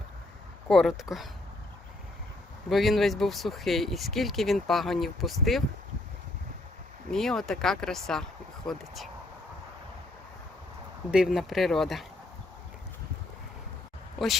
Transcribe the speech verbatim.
коротко. Бо він весь був сухий. І скільки він пагонів пустив. І отака краса виходить. Дивна природа. Ось